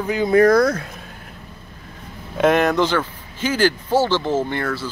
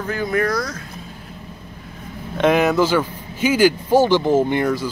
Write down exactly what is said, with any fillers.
View mirror, and those are heated foldable mirrors as